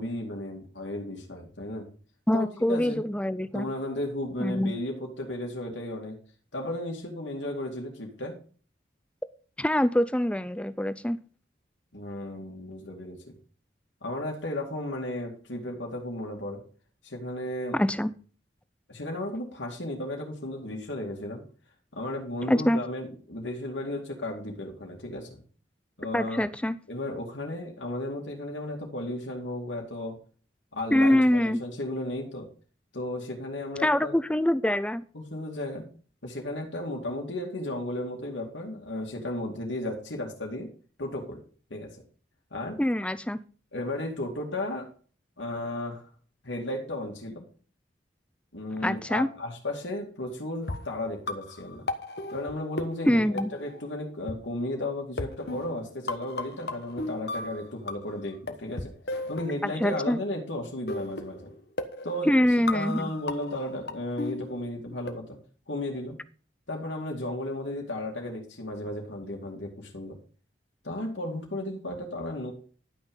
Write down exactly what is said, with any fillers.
খুবই মানে ভয়ের বিষয়, তাই না? তবে হ্যাঁ, ঠিক খুবই আছে, ভয়ের বিষয়। তোমরা ওখান থেকে খুব মানে হুম। বেরিয়ে পড়তে পেরেছো, এটাই অনেক। তারপরে নিশ্চয়ই খুব এনজয় করেছিলে ট্রিপটা। হ্যাঁ, প্রচন্ড এনজয় করেছে। হম, বুঝতে পেরেছি। আমার একটা এরকম মানে ট্রিপের কথা খুব মনে পড়ে। সেখানে আচ্ছা। সেখানে আমার কোনো ফাঁসিনি, তবে একটা খুব সুন্দর দৃশ্য দেখেছিলাম। আমার এক বন্ধুর আচ্ছা। গ্রামের দেশের বাড়ি হচ্ছে কাকদ্বীপের ওখানে, ঠিক আছে? আহ, আচ্ছা। আচ্ছা। এবার ওখানে আমাদের মতো এখানে যেমন এত পলিউশন হোক বা এত আর হুম লাইট হুম হুম। পলিউশন সেগুলো নেই তো। তো সেখানে আমরা হ্যাঁ, ওটা একটা খুব সুন্দর জায়গা। খুব সুন্দর জায়গা। তো সেখানে একটা মোটামুটি আর কি জঙ্গলের মতোই ব্যাপার, আহ, সেটার মধ্যে দিয়ে যাচ্ছি রাস্তা দিয়ে টোটো করে, ঠিক আছে? আর হুম। আচ্ছা। এবারে টোটোটা আহ হেডলাইটটা অন ছিল। উম আচ্ছা। আর আশপাশে প্রচুর তারা দেখতে পাচ্ছি আমরা। এবার আমরা বললাম যে হুম হুম। হেডলাইটটাকে একটুখানি আহ, কমিয়ে দাও বা কিছু একটা করো, আস্তে চালাও গাড়িটা, তাহলে আমরা তারাটাকে আর একটু ভালো করে দেখবো, ঠিক আছে? তবে আচ্ছা। হেডলাইটের আচ্ছা। আলো দিলে একটু অসুবিধা হয় মাঝে মাঝে। তো হুম সে হুম হুম কারণে হুম। আমি বললাম তারাটা আহ, ইয়েটা কমিয়ে দিতে, ভালো কথা। কমিয়ে দিল। তারপরে আমরা জঙ্গলের মধ্যে দিয়ে তারাটাকে দেখছি মাঝে মাঝে ফাঁক দিয়ে ফাঁক দিয়ে, খুব সুন্দর। তারপর হুট করে দেখি কয়েকটা তারার